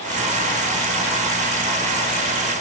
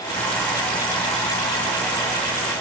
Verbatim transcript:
(no speech)